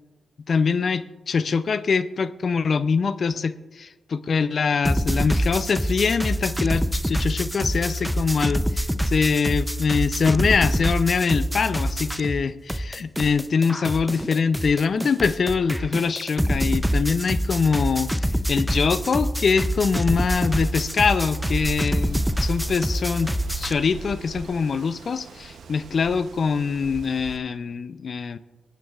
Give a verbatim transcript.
También hay chochoca, que es pa- como lo mismo, pero se, porque las, la mezclado se fríe, mientras que la ch- chochoca se hace como al, se, eh, se hornea, se hornea en el palo, así que eh, tiene un sabor diferente. Y realmente prefiero, el- prefiero la chochoca. Y también hay como el yoco, que es como más de pescado, que son, pe- son choritos que son como moluscos mezclado con, em, em,